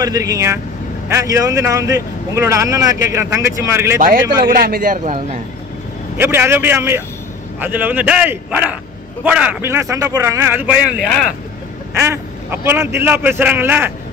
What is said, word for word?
இருந்திருக்கீங்க. இதை வந்து நான் வந்து உங்களோட அண்ணனா கேட்கிறேன், தங்கச்சிமார்களே கூட அமைதியா இருக்கலாம். எப்படி அது எப்படி அமை அதுல வந்து டேய் வாடா போடா அப்படின்லாம் சண்டை போடுறாங்க, அது பயம் இல்லையா? அப்போல்லாம் தில்லா பேசுறாங்கல்ல,